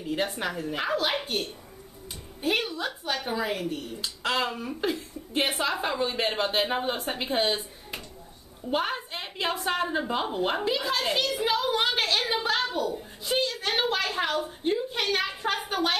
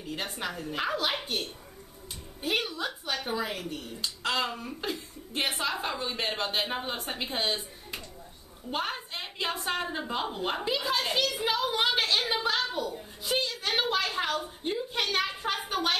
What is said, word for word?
That's not his name. I like it. He looks like a Randy. Um, yeah, so I felt really bad about that, and I was upset because why is Abby outside of the bubble? I don't because like she's no longer in the bubble. She is in the White House. You cannot trust the White